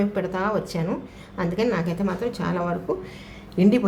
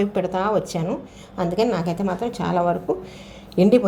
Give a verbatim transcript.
పెడతా వచ్చాను. అందుకని నాకైతే మాత్రం చాలా వరకు ఎండిపోయి